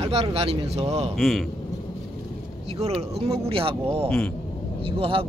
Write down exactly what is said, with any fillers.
알바를 다니면서 음. 이거를 억머구리하고 음. 이거 하고